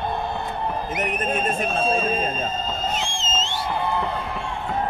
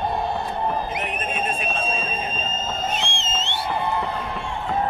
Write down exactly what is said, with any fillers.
इधर इधर इधर से इधर से आ जा।